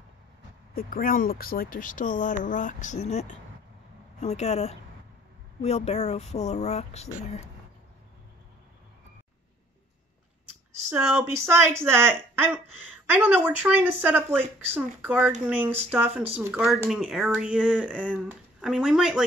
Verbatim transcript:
The ground looks like there's still a lot of rocks in it. And we got a wheelbarrow full of rocks there. So besides that, I I don't know, we're trying to set up like some gardening stuff and some gardening area, and I mean we might like